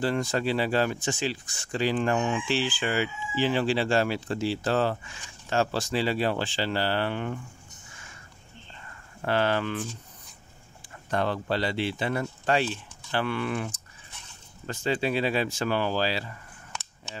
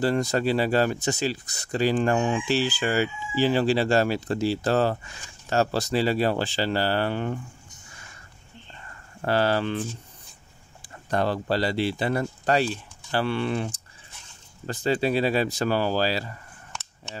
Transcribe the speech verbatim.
Doon sa ginagamit sa silk screen ng t-shirt, yun yung ginagamit ko dito. Tapos nilagyan ko siya ng um, tawag pala dito ng tie. Um, basta ito yung ginagamit sa mga wire. Ayan,